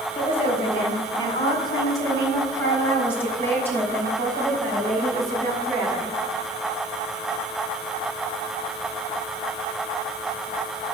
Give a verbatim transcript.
Hello again, and all claim to the name of Carlisle was declared to have been forfeited by Lady Isabel Freire.